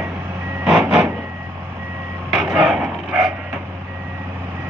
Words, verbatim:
(no speech)